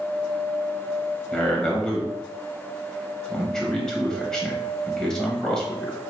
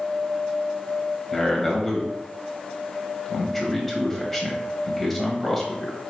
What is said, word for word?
There, that'll do. Don't want you to be too affectionate, in case I'm cross with you.